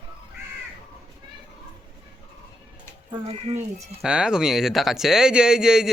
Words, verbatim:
হ্যাঁ ঘুমিয়ে গেছে, দেখাচ্ছে এই যে এই যে এই যে